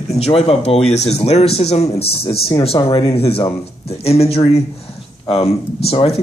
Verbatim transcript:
enjoy about Bowie is his lyricism and his singer-songwriting, his um, the imagery. Um, so I think